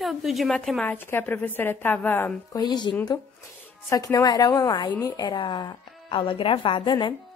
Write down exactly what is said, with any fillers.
Conteúdo de matemática, a professora estava corrigindo, só que não era online, era aula gravada, né?